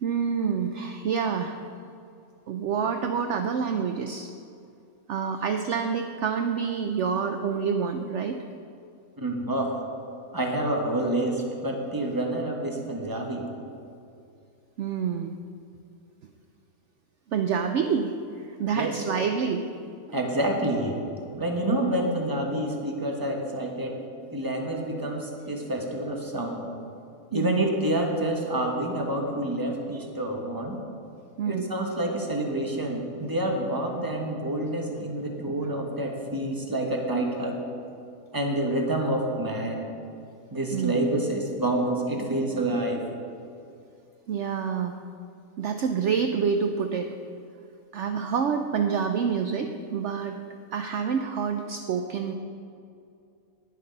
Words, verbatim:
Hmm, yeah. What about other languages? Uh, Icelandic can't be your only one, right? Hmm, oh, I have a whole list, but the runner-up is Punjabi. Hmm. Punjabi? That's Yes, lively. exactly. When you know when Punjabi speakers are excited, the language becomes this festival of sound. Even if they are just arguing about who left the stove on, it Hmm. sounds like a celebration. There are warmth and boldness in the tone of that feels like a tight hug. And the rhythm of man, this Lagos bounce, it feels alive. Yeah, that's a great way to put it. I've heard Punjabi music, but I haven't heard it spoken.